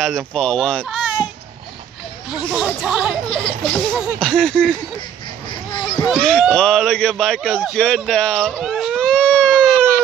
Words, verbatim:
Hasn't fall once. Oh, look at Micah's good now.